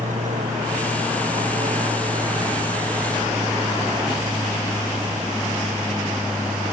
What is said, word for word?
(no speech)